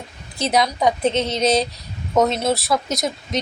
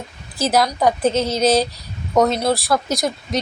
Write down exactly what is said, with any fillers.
কী দাম, তার থেকে হিরে কোহিনূর সব কিছু